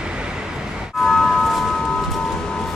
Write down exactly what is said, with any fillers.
(no speech)